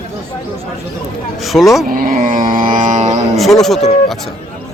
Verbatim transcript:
ষোলো ষোলো সতেরো আচ্ছা